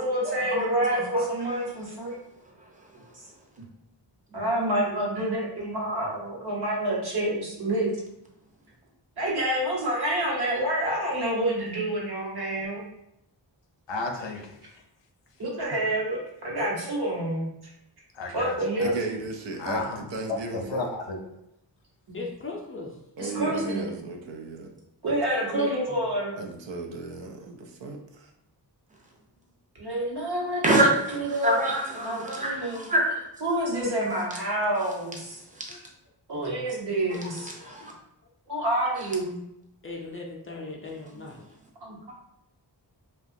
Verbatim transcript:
I might go do that tomorrow for my little chips. Listen. They gave us a ham at work. I don't know what to do with no ham. I'll take it. You can have it. I got two of them. I got you. I gave you this shit after Thanksgiving Friday. It's Christmas. It's Christmas. Okay, yeah. We had a Christmas party. I told them the fuck. Who is this at my house? Who is this? Who are you? At eleven thirty at night.